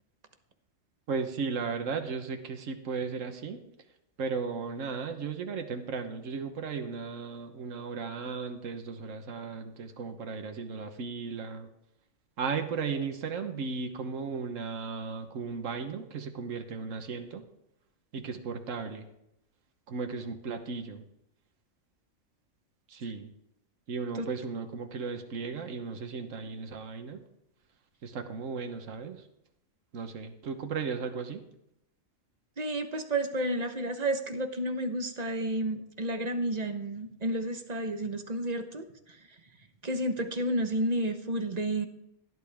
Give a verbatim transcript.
Pues sí, la verdad, yo sé que sí puede ser así, pero nada, yo llegaré temprano. Yo llego por ahí una, una hora antes, dos horas antes, como para ir haciendo la fila. Ay, por ahí en Instagram vi como una, como un vaino que se convierte en un asiento y que es portable, como que es un platillo, sí. Y uno, pues uno como que lo despliega y uno se sienta ahí en esa vaina. Está como bueno, ¿sabes? No sé, ¿tú comprarías algo así? Sí, pues para esperar en la fila, ¿sabes qué es lo que no me gusta de mm, la gramilla en, en los estadios y en los conciertos? Que siento que uno se inhibe full de